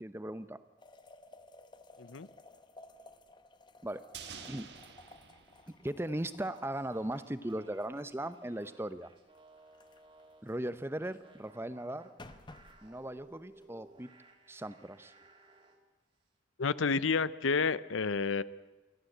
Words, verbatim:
Siguiente pregunta. Uh-huh. Vale. ¿Qué tenista ha ganado más títulos de Grand Slam en la historia? ¿Roger Federer, Rafael Nadal, Novak Djokovic o Pete Sampras? Yo te diría que eh,